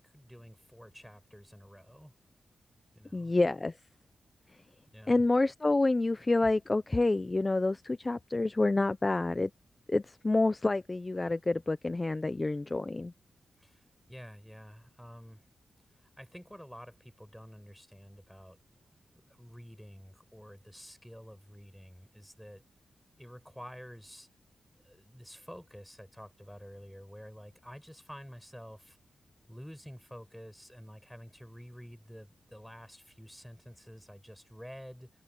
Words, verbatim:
doing four chapters in a row, you know? Yes. Yeah. And more so when you feel like, okay, you know, those two chapters were not bad. It it's most likely you got a good book in hand that you're enjoying. Yeah, yeah. Um, I think what a lot of people don't understand about reading or the skill of reading is that it requires this focus I talked about earlier, where like I just find myself losing focus and like having to reread the the last few sentences I just read